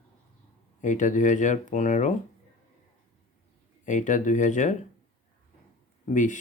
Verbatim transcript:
এইটা দুই হাজার পনেরো, এইটা দুই হাজার বিশ।